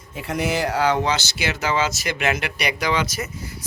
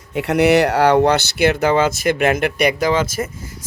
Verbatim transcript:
এখানে wash care দেওয়া আছে, ব্র্যান্ডের ট্যাগ দেওয়া আছে।